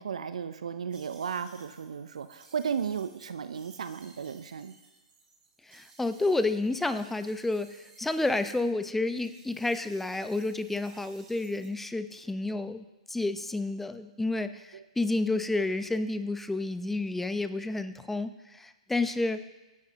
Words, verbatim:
后来就是说你旅游啊，或者说就是说会对你有什么影响吗？你的人生？哦，对我的影响的话，就是相对来说，我其实一一开始来欧洲这边的话，我对人是挺有戒心的，因为毕竟就是人生地不熟，以及语言也不是很通。但是